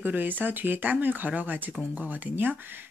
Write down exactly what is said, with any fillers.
으로 해서 뒤에 땀을 걸어 가지고 온 거거든요.